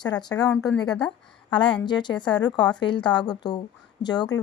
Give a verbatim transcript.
రచ్చరచ్చగా ఉంటుంది కదా. అలా ఎంజాయ్ చేశారు కాఫీలు తాగుతూ, జోకులు